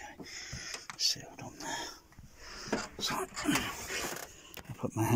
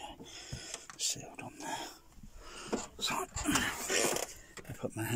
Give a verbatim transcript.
Okay. Sealed on there. So I put my